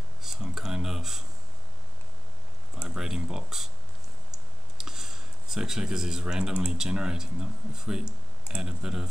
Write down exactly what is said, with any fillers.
some kind of vibrating box. It's actually because he's randomly generating them. If we add a bit of